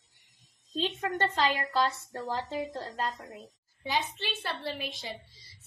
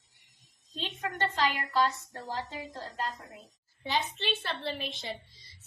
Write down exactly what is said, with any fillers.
Heat from the fire causes the water to evaporate. Lastly, sublimation.